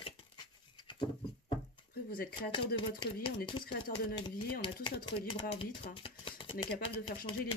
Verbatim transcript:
Après, vous êtes créateur de votre vie. On est tous créateurs de notre vie. On a tous notre libre arbitre. On est capable de faire changer les